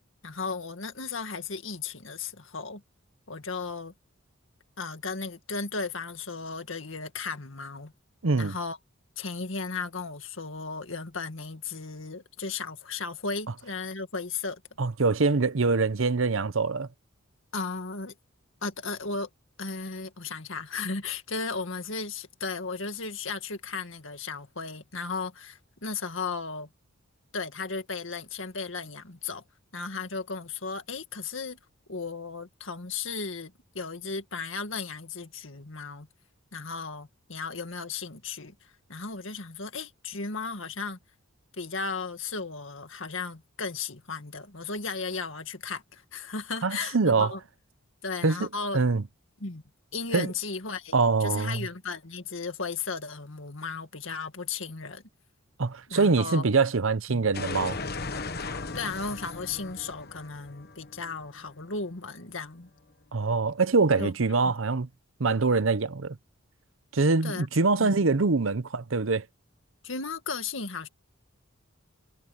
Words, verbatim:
然后我那那时候还是疫情的时候，我就呃跟那个跟对方说就约看猫，然嗯，后前一天他跟我说，原本那一只就小小灰，哦呃，是灰色的。哦，有些人有人先认养走了。呃呃呃，我呃，我想一下，就是我们是，对，我就是要去看那个小灰，然后那时候，对，他就被认，先被认养走，然后他就跟我说，诶，可是我同事有一只本来要认养一只橘猫，然后你要有没有兴趣？然后我就想说，诶，橘猫好像比较是我好像更喜欢的，我说要要要，我要去看。啊，是哦，然后对，可是然后嗯，嗯，因缘可际会，就是它哦原本那只灰色的母猫比较不亲人，哦，所以你是然后比较喜欢亲人的猫。对啊，然后我想说新手可能比较好入门这样，哦，而且我感觉就橘猫好像蛮多人在养的，就是对，橘猫算是一嗯，个入门款，对不对？橘猫个性好。